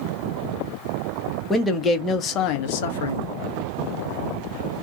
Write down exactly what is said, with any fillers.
Wyndham gave no sign of suffering.